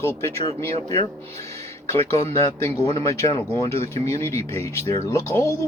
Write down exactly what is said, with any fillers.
cool picture of me up here. Click on that thing, go into my channel, go onto the community page there. Look all the